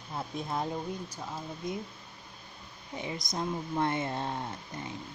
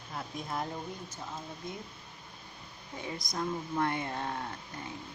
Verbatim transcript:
Happy Halloween to all of you. Here's some of my uh, things.